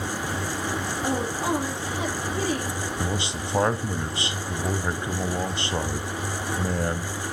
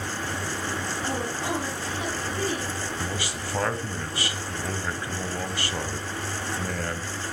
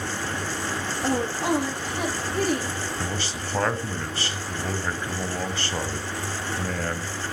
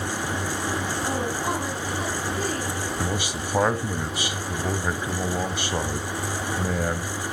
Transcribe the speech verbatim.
In less than five minutes, the boat had come alongside, and